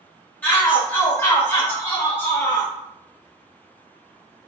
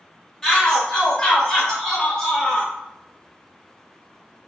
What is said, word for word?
Ow, ow, ow, ow, ow, ow.